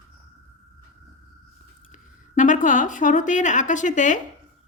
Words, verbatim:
number খ, শরতের আকাশেতে